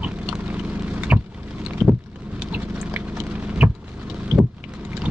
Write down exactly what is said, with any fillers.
(no speech)